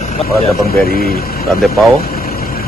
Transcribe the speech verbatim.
Kepala Cabang B R I Rantepao